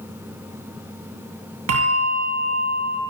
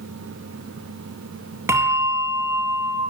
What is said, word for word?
(no speech)